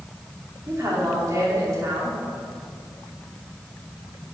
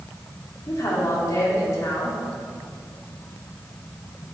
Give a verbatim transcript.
You've had a long day in town.